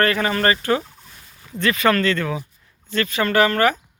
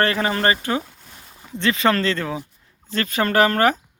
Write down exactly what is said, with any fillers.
এখানে আমরা একটু জিপসাম দিয়ে দেব। জিপসামটা আমরা